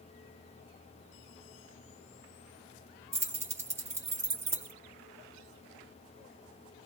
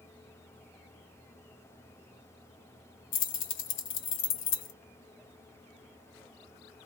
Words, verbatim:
(no speech)